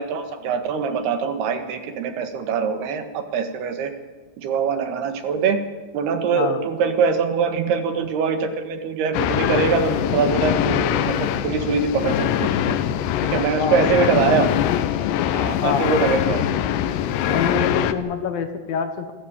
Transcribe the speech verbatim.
तो समझाता हूँ, मैं बताता हूँ भाई देख कितने पैसे उधार हो गए हैं, अब पैसे वैसे जुआ हुआ लगाना छोड़ दे, वरना तो हाँ। तू कल को ऐसा होगा कि कल को तो जुआ के चक्कर में तू जो है कुछ भी करेगा तो पता चला पुलिस पुलिस पकड़ सकती। मैंने उसको ऐसे में डराया ताकि वो करेगा। मतलब ऐसे प्यार से